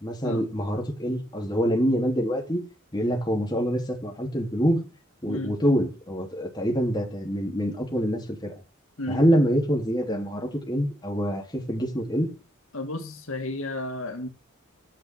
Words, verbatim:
مثلا مهاراته تقل. قصدي هو لامين يامال دلوقتي بيقول لك هو ما شاء الله لسه في مرحله البلوغ و- وطول، هو تقريبا ده ده من, من اطول الناس في الفرقه. مم. فهل لما يطول زياده مهاراته تقل او خفه جسمه تقل؟ بص هي